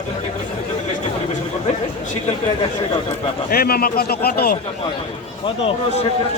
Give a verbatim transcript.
পরিবেশন করবে শীতল প্রায় একশো টাকা। এই মামা কত কত কত